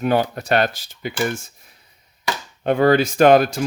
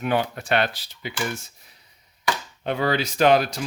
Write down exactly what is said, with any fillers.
not attached because I've already started to